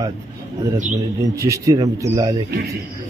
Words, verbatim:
हज़रत मुइनुद्दीन चिश्ती रहमतुल्लाह अलैह की थी।